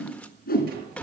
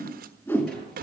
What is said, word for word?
(no speech)